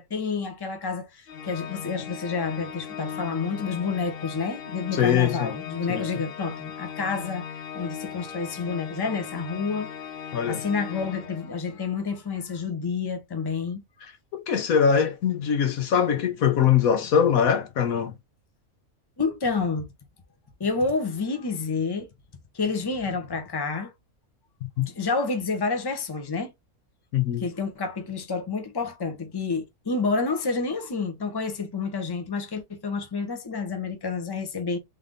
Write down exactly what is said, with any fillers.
tem aquela casa que a gente, você, acho que você já deve ter escutado falar muito dos bonecos, né? Do sim, carnaval, sim, os bonecos sim. gigantes. Pronto, a casa onde se constrói esses bonecos é nessa rua. Olha. A sinagoga, a gente tem muita influência judia também. O que será? Me diga, você sabe o que foi colonização na época, não? Então, eu ouvi dizer que eles vieram para cá, já ouvi dizer várias versões, né? Uhum. Que ele tem um capítulo histórico muito importante, que, embora não seja nem assim tão conhecido por muita gente, mas que ele foi uma das primeiras cidades americanas a receber